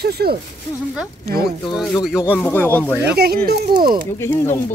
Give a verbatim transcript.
수수. 수수인가? 요, 요, 요, 요건 뭐고 요건 뭐예요? 이게 흰동부. 요게 흰동부.